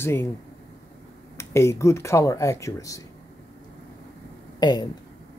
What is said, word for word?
using a good color accuracy and